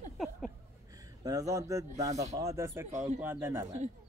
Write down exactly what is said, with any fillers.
به نظرم بنده خواهد دست کار کننده نبود.